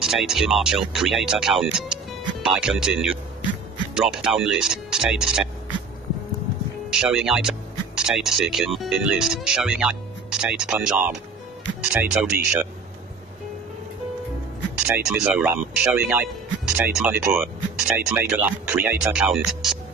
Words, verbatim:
State Himachal. Create account. I continue. Drop down list. State step. Showing item. State Sikkim. In list. Showing item. State Punjab. State Odisha. State Mizoram. Showing item. State Manipur. State Meghalaya. Create account.